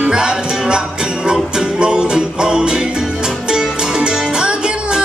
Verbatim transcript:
riding, rockin', roping, rolling pony.